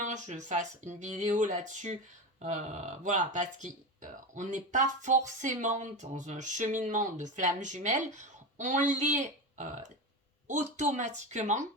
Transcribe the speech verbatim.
je fasse une vidéo là-dessus, euh, voilà, parce qu'on n'est pas forcément dans un cheminement de flammes jumelles, on l'est euh, automatiquement,